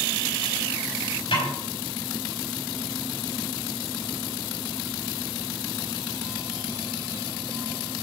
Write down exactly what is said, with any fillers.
(no speech)